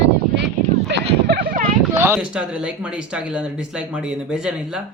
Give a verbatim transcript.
ಇಷ್ಟ ಆದ್ರೆ ಲೈಕ್ ಮಾಡಿ, ಇಷ್ಟ ಆಗಿಲ್ಲ ಅಂದ್ರೆ ಡಿಸ್ಲೈಕ್ ಮಾಡಿ, ಏನು ಬೇಜಾರಿಲ್ಲ.